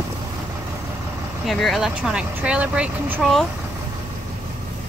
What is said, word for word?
You have your electronic trailer brake control.